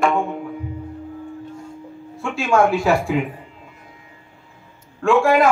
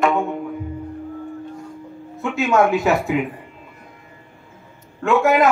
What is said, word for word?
सुट्टी मारली शास्त्री लोकांना